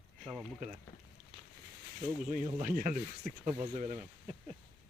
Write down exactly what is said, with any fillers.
Tamam bu kadar. Çok uzun yoldan geldik. Fıstıktan fazla veremem.